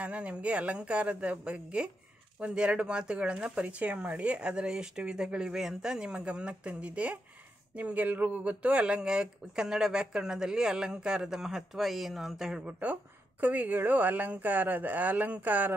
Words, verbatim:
ನಾನು ನಿಮಗೆ ಅಲಂಕಾರದ ಬಗ್ಗೆ ಒಂದೆರಡು ಮಾತುಗಳನ್ನು ಪರಿಚಯ ಮಾಡಿ ಅದರ ಎಷ್ಟು ವಿಧಗಳಿವೆ ಅಂತ ನಿಮ್ಮ ಗಮನಕ್ಕೆ ತಂದಿದೆ. ನಿಮಗೆಲ್ರಿಗೂ ಗೊತ್ತು ಅಲಂಕ ಕನ್ನಡ ವ್ಯಾಕರಣದಲ್ಲಿ ಅಲಂಕಾರದ ಮಹತ್ವ ಏನು ಅಂತ ಹೇಳ್ಬಿಟ್ಟು. ಕವಿಗಳು ಅಲಂಕಾರದ ಅಲಂಕಾರ